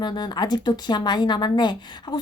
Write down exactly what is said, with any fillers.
그러면은 아직도 기한 많이 남았네 하고